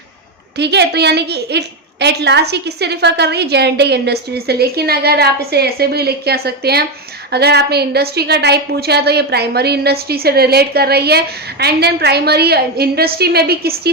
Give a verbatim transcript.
ठीक है। तो यानी कि इट एट लास्ट ये किससे रिफर कर रही है, जे एंड के इंडस्ट्री से। लेकिन अगर आप इसे ऐसे भी लिख के आ सकते हैं, अगर आपने इंडस्ट्री का टाइप पूछा है तो ये प्राइमरी इंडस्ट्री से रिलेट कर रही है। एंड देन प्राइमरी इंडस्ट्री में भी किस चीज़